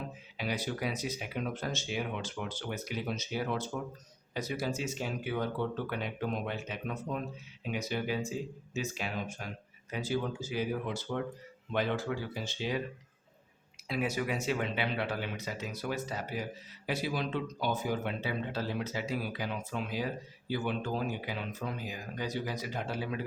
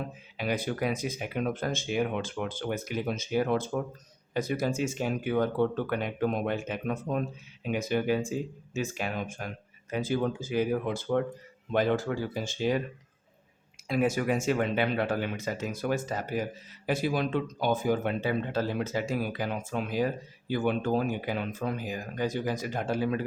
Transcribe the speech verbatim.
And as you can see, second option, share hotspot. So guys, click on share hotspot. As you can see, scan Q R code to connect to mobile Tecnophone. And as you can see, this scan option. Then you want to share your hotspot. While hotspot you can share. And as you can see, one time data limit setting. So guys, tap here. As you want to off your one time data limit setting, you can off from here. You want to on, you can on from here. Guys, you can see data limit